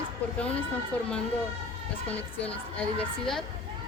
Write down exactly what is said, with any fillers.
porque aún están formando las conexiones. La diversidad